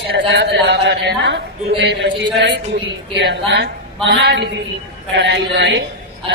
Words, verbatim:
सरकार लाभार्थ्यांना रुपये पंचेचाळीस कोटी अनुदान महाडीबीटी प्रणालीद्वारे